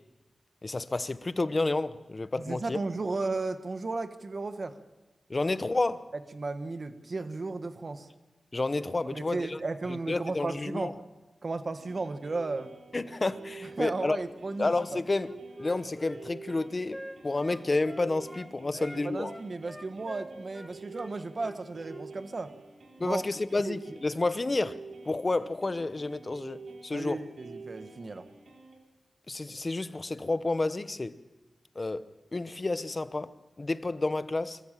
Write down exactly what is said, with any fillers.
Et ça se passait plutôt bien, Léandre, je vais pas te C'est ça mentir. ton jour, euh, ton jour là que tu veux refaire. J'en ai trois. Eh, tu m'as mis le pire jour de France. J'en ai trois. Mais tu Mais vois, déjà, fais, eh, fais- mais déjà t'es commence dans par le le jugement. suivant. Commence par le suivant, parce que là, Mais euh, en alors, vrai, il est trop nul alors c'est quand celui-là. même, Léandre, c'est quand même très culotté pour un mec qui a même pas d'inspi pour un seul des Pas jours. d'inspi, mais parce que moi, mais parce que tu vois, moi je vais pas sortir des réponses comme ça. Mais parce Moi, que c'est basique. Laisse-moi finir. Pourquoi, pourquoi j'ai j'ai mis ce, jeu- ce jour? vas-y, vas-y, vas-y, finis alors. C'est c'est juste pour ces trois points basiques. C'est euh, une fille assez sympa, des potes dans ma classe